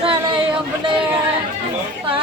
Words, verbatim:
Pala yung